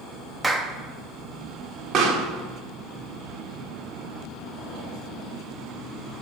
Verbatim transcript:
(no speech)